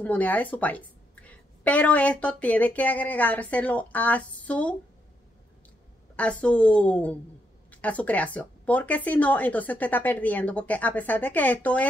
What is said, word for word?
moneda de su país. Pero esto tiene que agregárselo a su, a su, a su creación. Porque si no, entonces usted está perdiendo. Porque a pesar de que esto es